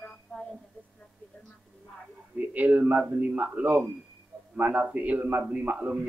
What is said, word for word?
Fi'il mabni maklum. Mana fi'il mabni maklumnya?